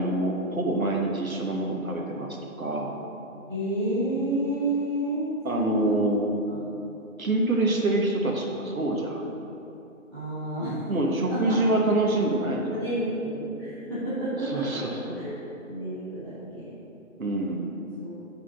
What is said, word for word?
ほぼ毎日一緒なものを食べてますとか、あの、筋トレしてる人たちとかそうじゃん。もう食事は楽しんでないじゃん。そうそうそう。うん。